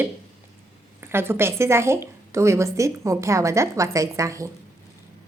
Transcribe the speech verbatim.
हा जो पॅसेज आहे तो व्यवस्थित मोठ्या आवाजात वाचायचा आहे.